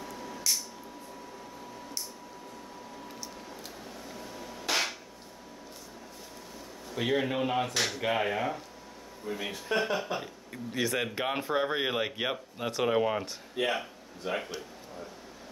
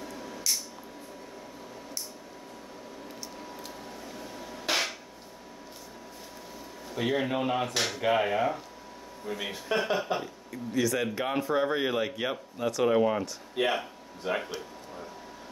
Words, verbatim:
But you're a no-nonsense guy, huh? What do you mean? You said gone forever, you're like, yep, that's what I want. Yeah, exactly.